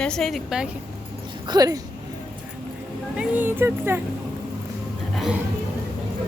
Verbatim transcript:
Yeseydik belki Kore. Ay çok güzel.